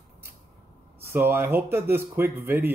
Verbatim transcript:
So I hope that this quick video